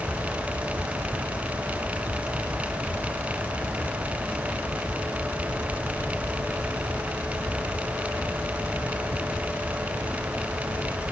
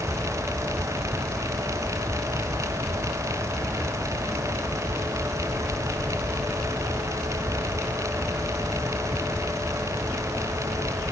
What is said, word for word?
(no speech)